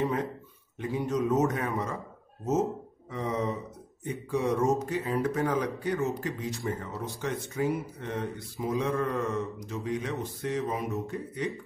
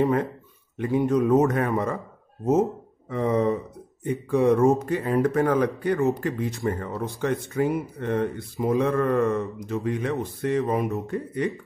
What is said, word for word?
है, लेकिन जो लोड है हमारा वो एक रोप के एंड पे ना लग के रोप के बीच में है और उसका स्ट्रिंग स्मॉलर जो व्हील है उससे वाउंड होके एक